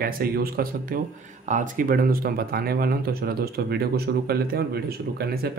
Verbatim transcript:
कैसे यूज़ कर सकते हो आज की वीडियो में दोस्तों बताने वाला हूँ। तो चलो दोस्तों वीडियो को शुरू कर लेते हैं और वीडियो शुरू करने से